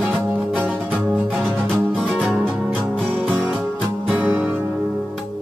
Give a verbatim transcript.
(no speech)